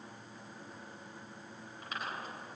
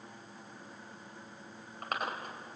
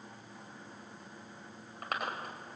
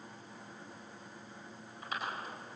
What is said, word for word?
(no speech)